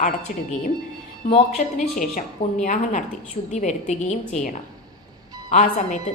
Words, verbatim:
അടച്ചിടുകയും മോക്ഷത്തിന് ശേഷം പുണ്യാഹം നടത്തി ശുദ്ധി വരുത്തുകയും ചെയ്യണം. ആ സമയത്ത്